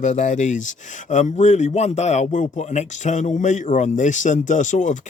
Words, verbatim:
that is. Um, really, one day I will put an external meter on this and uh, sort of